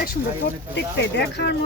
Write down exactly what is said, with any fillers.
সুন্দর প্রত্যেকটাই দেখার